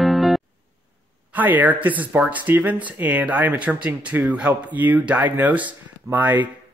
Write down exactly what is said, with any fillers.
Hi Eric, this is Bart Stevens, and I am attempting to help you diagnose my